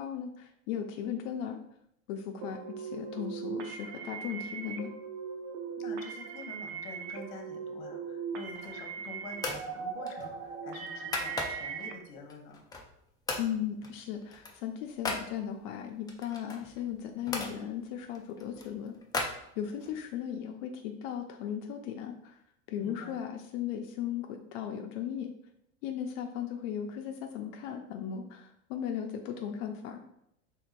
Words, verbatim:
号呢，也有提问专栏，回复快而且通俗，适合大众提问的。那这些贴文网站的专家解读啊，会介绍不同观点的讨论过程，还是只讲权威的结论呢？嗯，是，像这些网站的话，一般啊，先用简单语言介绍主流结论，有分析时呢，也会提到讨论焦点，比如明白。说啊，新卫星轨道有争议，页面下方就会有科学家怎么看栏目，方便了解不同看法儿。